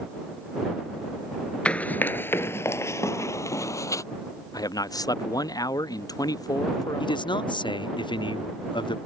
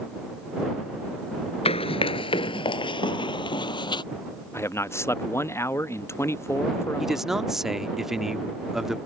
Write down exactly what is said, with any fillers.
I have not slept one hour in twenty-four. For he does not say if any of the